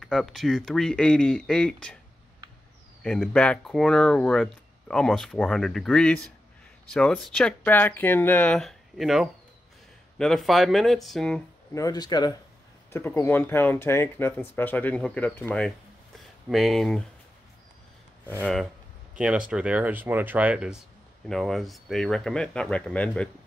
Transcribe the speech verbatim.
up to three eighty-eight. In the back corner, we're at almost four hundred degrees. So let's check back in, uh, you know, another five minutes. And, you know, I just got a typical one pound tank, nothing special. I didn't hook it up to my main uh, canister there. I just want to try it as, you know, as they recommend, not recommend, but